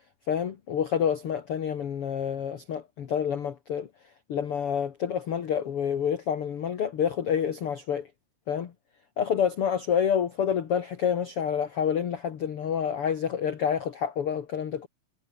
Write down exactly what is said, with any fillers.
فاهم؟ وخدوا أسماء تانية من أسماء أنت لمّا بت لمّا بتبقى في ملجأ و ويطلع من الملجأ بياخد أي اسم عشوائي فاهم؟ أخدوا أسماء عشوائية وفضلت بقى الحكاية ماشية على حوالين لحد إن هو عايز ياخ يرجع ياخد حقه بقى والكلام ده ك